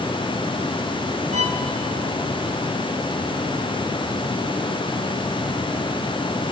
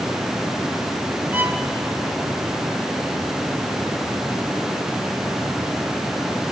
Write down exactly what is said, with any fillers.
(no speech)